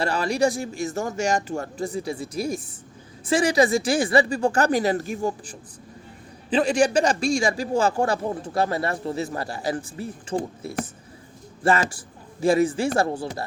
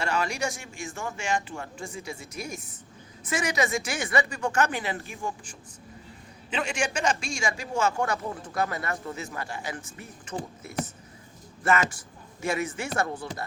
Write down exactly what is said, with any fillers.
that our leadership is not there to address it as it is. Say it as it is. Let people come in and give options. You know, it had better be that people are called upon to come and ask for this matter and be told this, that there is this that was not done.